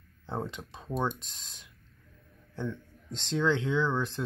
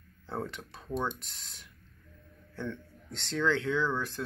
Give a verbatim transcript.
I went to ports, and you see right here where it says